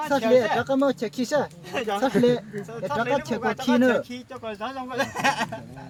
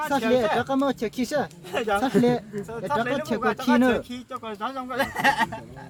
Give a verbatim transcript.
sát lệ cho có mơ chơi kia chứ sát lệ cho có chơi có kia nữa